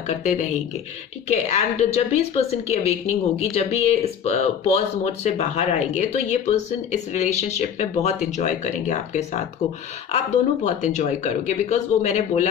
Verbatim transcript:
करते रहेंगे, ठीक है। एंड जब भी इस पर्सन की अवेकनिंग होगी, जब भी ये इस पॉज मोड से बाहर आएंगे, तो ये पर्सन इस रिलेशनशिप में बहुत इंजॉय करेंगे आपके साथ को, आप दोनों बहुत इंजॉय करोगे, बिकॉज वो मैंने बोला